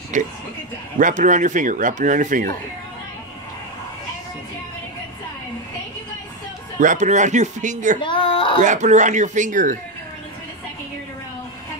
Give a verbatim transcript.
Okay. Wrap it around your finger. Wrap it around your finger. Wrap it around your finger. No. Wrap it around your finger.